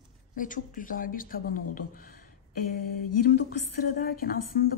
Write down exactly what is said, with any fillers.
Ve çok güzel bir taban oldu. Ee, yirmi dokuz sıra derken aslında